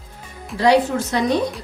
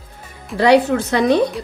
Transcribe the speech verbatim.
dry fruits అన్నీ